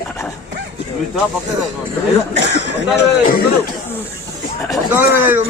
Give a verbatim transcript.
పక్కన